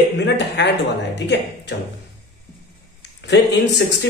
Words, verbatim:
Minute hand वाला है, ठीक है। चलो फिर इन सिक्सटी